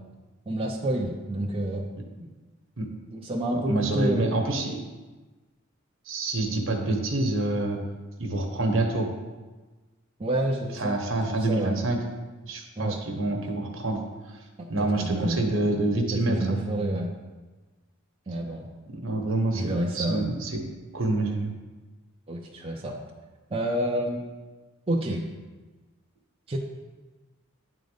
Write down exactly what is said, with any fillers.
on me l'a spoil, donc, euh, donc ça m'a un peu Moi, coûté. j'aurais aimé. En plus, si, si je dis pas de bêtises, euh, ils vont reprendre bientôt. Ouais, j'ai vu Fin, ça. fin, J'ai fin vu ça, ouais. deux mille vingt-cinq, je Ouais. pense qu'ils vont, qu'ils vont reprendre. Ah, Non, moi, peut-être je te que, conseille de, de vite y peut-être que je mettre. le ferai, ouais. Ouais, bon, Non, vraiment, je verrai c'est ça. c'est- c'est cool, moi, j'aime. Ok, je ferai ça. Euh, ok. Qu'est-